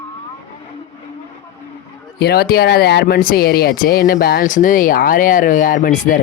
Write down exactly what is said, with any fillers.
இருபத்தி ஆறாவது ஏர்பன்ஸும் ஏறியாச்சு. இன்னும் பேலன்ஸ் வந்து ஆறே ஆறு ஏர்பன்ஸ் தான் இருக்குது.